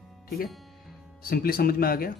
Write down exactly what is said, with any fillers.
ठीक है, सिंपली समझ में आ गया।